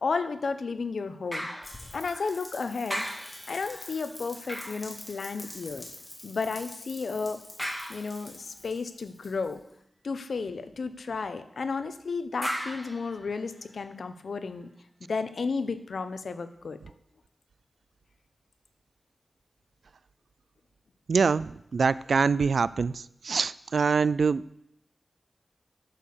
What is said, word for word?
all without leaving your home. And as I look ahead, I don't see a perfect, you know, planned year, but I see a, you know, space to grow, to fail, to try. And honestly, that feels more realistic and comforting than any big promise ever could. Yeah, that can be happens. And uh,